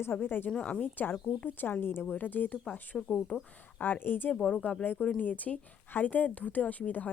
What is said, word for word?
হবে, তাই জন্য আমি চার কৌটো চাল নিয়ে নেবো। এটা যেহেতু পাঁচশোর কৌটো। আর এই যে বড় গাবলায় করে নিয়েছি, হাঁড়িতে ধুতে অসুবিধা হয়